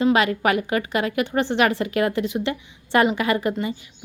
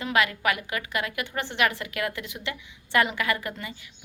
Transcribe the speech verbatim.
एकदम बारीक पालक कट करा किंवा थोडंसं जाडसर केला तरीसुद्धा चालेल, काय हरकत नाही.